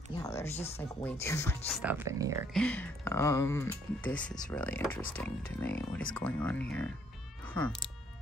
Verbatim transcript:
yeah, there's just like way too much stuff in here. Um, this is really interesting to me. What is going on here? Huh.